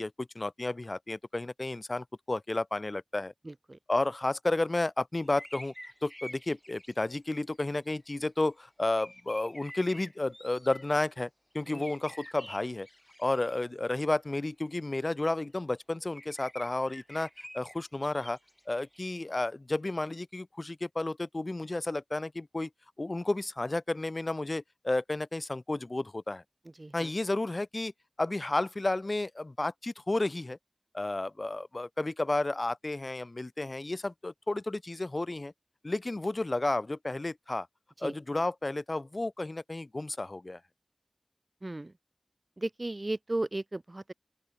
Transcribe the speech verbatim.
या कोई चुनौतियाँ भी आती हैं, तो कहीं न कहीं इंसान खुद को अकेला पाने लगता है। बिल्कुल। और ख़ासकर अगर मैं अपनी बात कहूँ तो देखिए अ, पिताजी के लिए तो कहीं न कहीं चीज़ें तो अ, ब उनके लिए भी अ अ, दर्दनाक है क्योंकि वो उनका खुद का भाई है। और अ, रही बात मेरी क्योंकि मेरा जुड़ाव एकदम बचपन से उनके साथ रहा और इतना अ, खुशनुमा रहा अ, कि अ, जब भी मान लीजिए कि खुशी के पल होते हैं तो भी मुझे ऐसा लगता है ना कि कोई उ उनको भी साझा करने में ना मुझे अ, कहीं न कहीं संकोच बोध होता है। जी हाँ, हाँ। ये ज़रूर है कि अभी हाल-फिलहाल में अ, बातचीत हो रही है। अ, ब ब कभी-कभार आते हैं या मिलते हैं, ये सब थोड़ी-थोड़ी चीज़ें हो रही हैं। लेकिन वो जो लगाव जो पहले था अ, जी। जो जुड़ाव पहले था, वो कहीं न कहीं गुम-सा हो गया है। हुँ। देखिए, ये तो एक बहुत